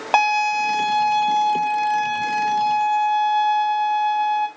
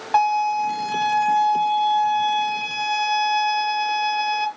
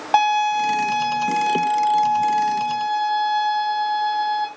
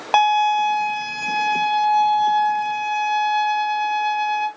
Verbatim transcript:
(no speech)